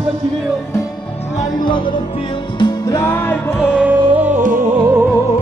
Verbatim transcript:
wat je wilt, laat die ladder op tilt, draai me om.